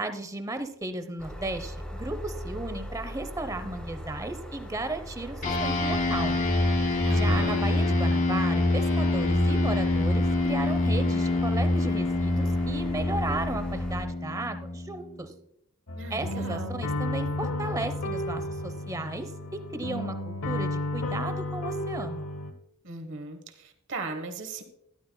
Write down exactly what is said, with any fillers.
Comunidades de marisqueiros no Nordeste, grupos se unem para restaurar manguezais e garantir o sustento local. Já na Baía de Guanabara, pescadores e moradores criaram redes de coleta de resíduos e melhoraram a qualidade da água juntos. Ah, Essas legal. ações também fortalecem os laços sociais e criam uma cultura de cuidado com o oceano. Uhum. Tá, mas assim,